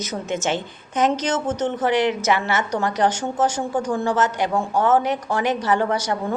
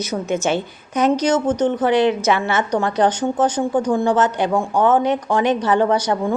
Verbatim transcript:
শুনতে চাই। Thank you পুতুল ঘরের জান্নাত, তোমাকে অসংখ্য অসংখ্য ধন্যবাদ এবং অনেক অনেক ভালোবাসা বোনু।